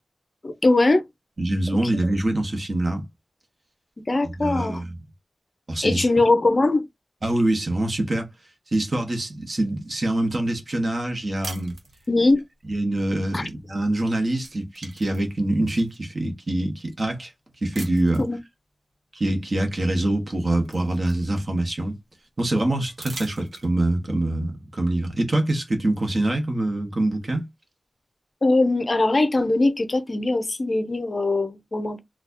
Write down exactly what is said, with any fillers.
Ouais, James Bond, ok, il avait joué dans ce film-là. Et, euh, d'accord. alors, c'est Et tu me le l'histoire. recommandes? Ah oui, oui, c'est vraiment super. C'est l'histoire des- c'est c'est en même temps de l'espionnage. Il y a, Oui. il y a une, euh, il y a un journaliste et puis qui est avec une, une fille qui fait, qui, qui hack, qui fait du, euh, qui, qui hack les réseaux pour, euh, pour avoir des informations. Non, c'est vraiment très très chouette comme, euh, comme, euh, comme livre. Et toi, qu'est-ce que tu me conseillerais comme, euh, comme bouquin? Euh, alors là, étant donné que toi, t'aimes bien aussi les livres euh, romans